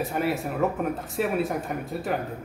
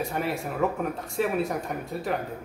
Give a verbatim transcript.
산행에서는 로프는 딱 세 분 이상 타면 절대로 안 됩니다.